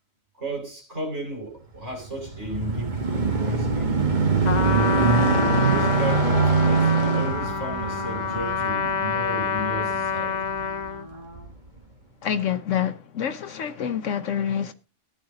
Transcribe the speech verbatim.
Kurt Cobain has such a unique voice, and the musical depth, but I always found myself drawn to more rebellious side. I get that. There's a certain catharsis